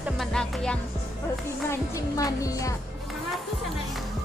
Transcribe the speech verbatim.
teman aku yang roti mancing mania. lima ratus sana ini.